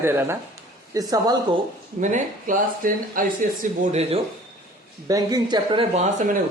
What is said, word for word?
दे रहा ना। इस सवाल को मैंने क्लास टेन आईसीएससी बोर्ड है जो बैंकिंग चैप्टर है वहां से मैंने